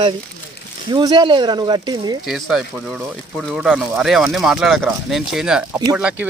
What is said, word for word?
అది యూజే లేదురా నువ్వు కట్టింది చేస్తా ఇప్పుడు చూడు ఇప్పుడు చూడరా నువ్వు అరే అవన్నీ మాట్లాడకరా నేను చేంజ్ అప్పటికి